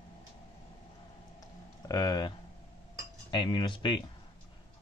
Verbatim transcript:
uh, A minus B.